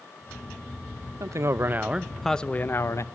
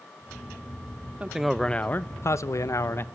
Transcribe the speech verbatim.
Something over an hour, possibly an hour and a